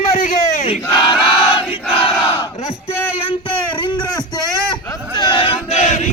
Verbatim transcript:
ರಸ್ತೆಯಂತೆ ring ರಸ್ತೆ